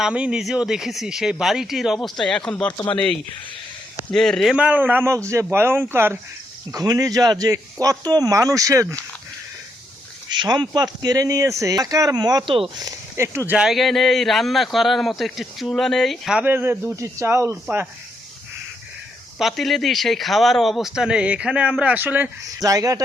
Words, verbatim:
আমি নিজেও দেখেছি সেই বাড়িটির অবস্থা এখন বর্তমানে এই যে রেমাল নামক যে ভয়ঙ্কর ঘূর্ণিঝড় যে কত মানুষের সম্পদ কেড়ে নিয়েছে, থাকার মতো একটু জায়গায় নেই, রান্না করার মতো একটি চুলা নেই, খাবে যে দুটি চাউল পাতিলে দিই সেই খাওয়ার অবস্থা নেই। এখানে আমরা আসলে জায়গাটা